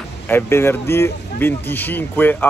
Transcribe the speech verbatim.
È venerdì venticinque